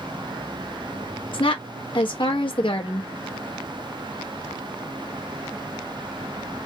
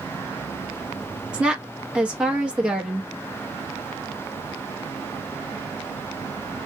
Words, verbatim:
Snap! As far as the garden.